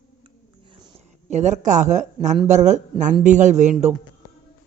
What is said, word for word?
எதற்காக நண்பர்கள் நண்பிகள் வேண்டும்?